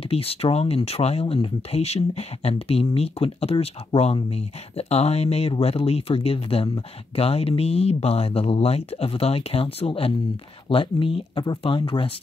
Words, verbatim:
to be strong in trial and in patience, and be meek when others wrong me, that I may readily forgive them. Guide me by the light of thy counsel, and let me ever find rest